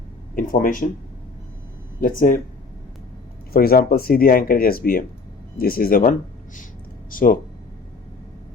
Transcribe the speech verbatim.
information. Let's say, for example, see the Anchorage S B M. This is the one. So